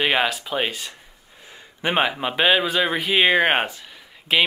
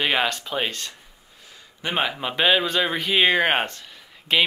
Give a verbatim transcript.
big ass place. And then my, my bed was over here. I was